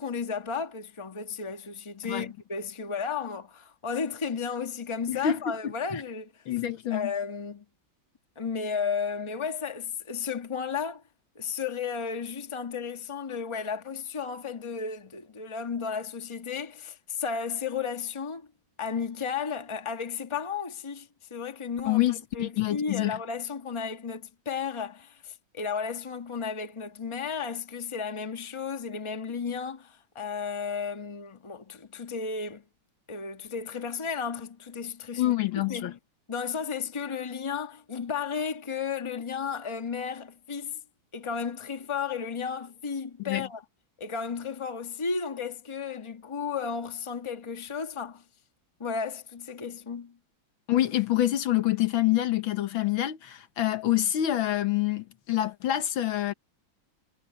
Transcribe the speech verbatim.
qu'on les a pas parce qu'en fait c'est la société et Ouais, puis parce que voilà on, on est très bien aussi comme ça enfin euh, voilà je, exactement. euh, mais euh, mais ouais ça, c- ce point-là serait euh, juste intéressant de ouais la posture en fait de de, de l'homme dans la société sa, ses relations amicales euh, avec ses parents aussi c'est vrai que nous en Oui, tant c'est ce que que j'allais te filles la dire. relation qu'on a avec notre père et la relation qu'on a avec notre mère, est-ce que c'est la même chose et les mêmes liens? Euh, bon, tout, tout est, euh, tout est très personnel, hein, très- tout est très Oui, oui, subjectif, bien mais sûr. dans le sens, est-ce que le lien, il paraît que le lien euh, mère-fils est quand même très fort et le lien fille-père Exact. est quand même très fort aussi. Donc, est-ce que du coup, euh, on ressent quelque chose? Enfin, voilà, c'est toutes ces questions. Oui, et pour rester sur le côté familial, le cadre familial, euh, aussi euh, la place.